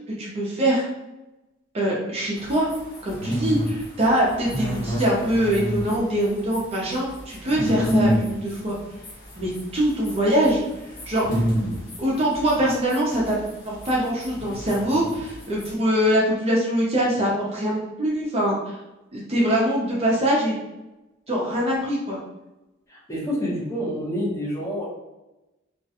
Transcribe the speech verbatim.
que tu peux faire, heu, chez toi, comme tu dis. Tu as peut-être des outils un peu étonnants, déroutants, machin, tu peux faire ça une ou deux fois. Mais tout ton voyage, genre, autant toi, personnellement, ça t'apporte pas grand-chose dans le cerveau, euh, pour euh, la population locale, ça apporte rien non plus, enfin, t'es vraiment de passage et tu rien appris, quoi. Mais je pense que du coup, on est des gens